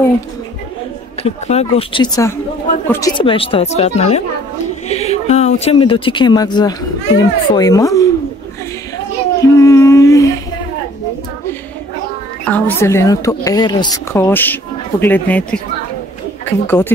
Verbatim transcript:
каква горчица. Горчица беше този цвят, нали? А, отиваме до Ти Кей Макс да видим какво има. М Ау, зеленото е разкош. Погледнете. Какъв готин